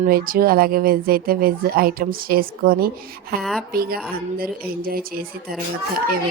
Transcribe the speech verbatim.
veg అలాగే veg అయితే veg items చేసుకొని హ్యాపీగా అందరూ ఎంజాయ్ చేసి తర్వాత